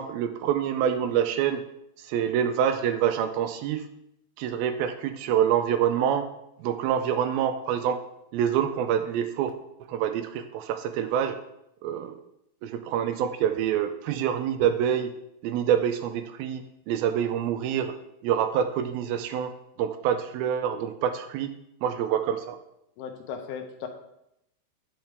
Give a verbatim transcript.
le premier maillon de la chaîne, c'est l'élevage, l'élevage intensif, qui se répercute sur l'environnement. Donc l'environnement, par exemple, les zones qu'on va, les forêts qu'on va détruire pour faire cet élevage. Euh, je vais prendre un exemple, il y avait euh, plusieurs nids d'abeilles, les nids d'abeilles sont détruits, les abeilles vont mourir, il n'y aura pas de pollinisation, donc pas de fleurs, donc pas de fruits. Moi, je le vois comme ça. Oui, tout à fait, tout à fait.